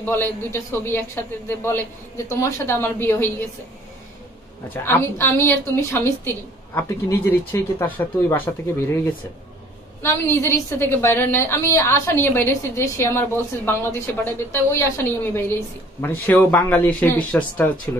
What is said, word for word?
বলে দুইটা ছবি একসাথে বলে যে তোমার সাথে আমার বিয়ে হয়ে গেছে। আচ্ছা, আমি আমি আর তুমি স্বামী স্ত্রী। আপনি কি নিজের ইচ্ছায় কি তার সাথে ওই বাসা থেকে বের হয়ে গেছেন? না, আমি নিজের ইচ্ছা থেকে বাইরে নাই, আমি আশা নিয়ে বাইরেছি যে সে আমার বলছে বাংলাদেশে পাঠাবে, তাই ওই আশা নিয়ে আমি বাইরেছি। মানে সেও বাঙালি, সেই বিশ্বাসটা ছিল।